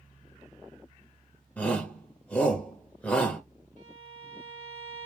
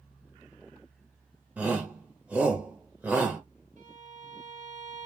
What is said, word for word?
(no speech)